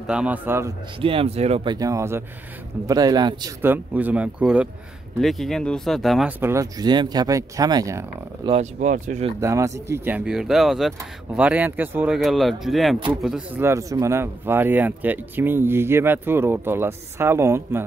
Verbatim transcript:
Damaslar juda ham serob ekan. Hozir bir aylanib chiqdim, o'zim ham ko'rib. Lekin do'stlar, Damas birlar juda ham kam ekan. Iloji boricha shu Damas ikki ekan bu yerda. Hozir variantga so'raganlar juda ham ko'p edi. Sizlar uchun mana variantga ikki ming yigirma to'rt o'rtoqlar salon mana